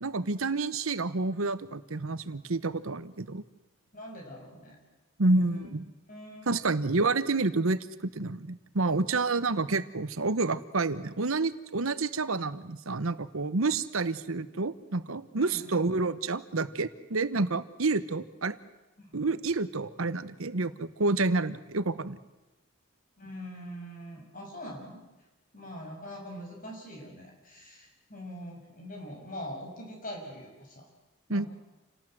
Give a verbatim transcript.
なんかビタミン C が豊富だとかっていう話も聞いたことあるけど。なんでだろうね。うん。確かにね、言われてみるとどうやって作ってんだろうね。まあお茶なんか結構さ、奥が深いよね。同じ、同じ茶葉なのにさ、なんかこう蒸したりすると、なんか蒸すとウーロン茶だっけで、なんかいると、あれいるとあれなんだっけよく紅茶になるんだっけよくわかんない。うーん、あ、そうなの？まあ、なかなか難しいよね。うん、でも、まあ、奥深いというかさ、なんか、うん。